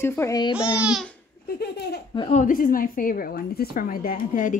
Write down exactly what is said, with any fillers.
Two for Abe and oh, this is my favorite one. This is from my dad, daddy.